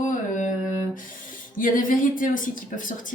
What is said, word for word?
Euh, il y a des vérités aussi qui peuvent sortir